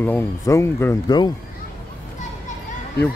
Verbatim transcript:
Lonzão, grandão. E o